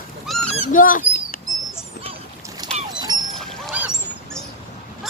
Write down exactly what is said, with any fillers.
Dua.